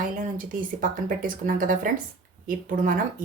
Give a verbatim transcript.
Oil నుంచి తీసి పక్కన పెట్టేసుకున్నాం కదా ఫ్రెండ్స్. ఇప్పుడు మనం